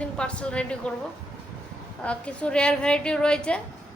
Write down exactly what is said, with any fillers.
Parcel ready করব। কিছু rare variety রয়েছে,